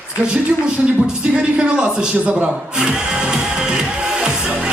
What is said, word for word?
Скажите ему что-нибудь, в Сигарихове ласощі забрав.